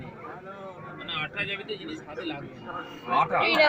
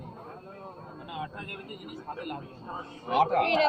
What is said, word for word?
মানে আটা যাবে তো জিনিস হাতে লাগবে না আটা